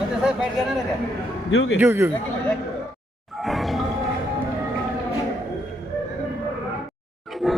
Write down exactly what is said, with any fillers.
घेऊ घेऊ घेऊ